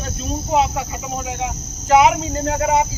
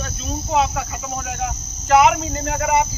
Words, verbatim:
जून को आपका खत्म हो जाएगा। चार महीने में अगर आप